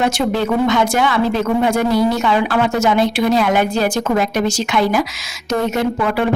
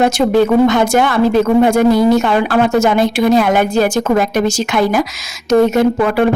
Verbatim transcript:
পাচ্ছ বেগুন ভাজা। আমি বেগুন ভাজা নিইনি কারণ আমার তো জানা একটুখানি অ্যালার্জি আছে, খুব একটা বেশি খাই না। তো এখানে পটল